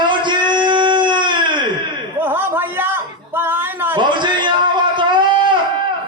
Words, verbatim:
भाऊजी हो भैया पढ़ाई ना भाऊजी यहाँ